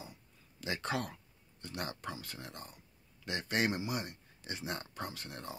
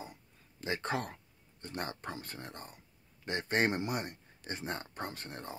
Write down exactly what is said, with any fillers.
That car is not promising at all. That fame and money is not promising at all.